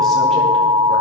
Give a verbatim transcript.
subject or